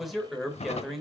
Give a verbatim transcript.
was your herb gathering